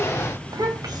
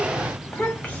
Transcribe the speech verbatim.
six